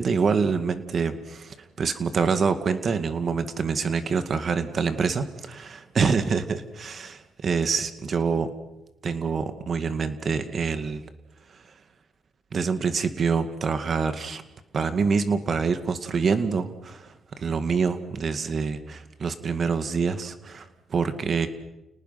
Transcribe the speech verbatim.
Igualmente, pues como te habrás dado cuenta, en ningún momento te mencioné que quiero trabajar en tal empresa. Es, yo tengo muy en mente el, desde un principio, trabajar para mí mismo, para ir construyendo lo mío desde los primeros días, porque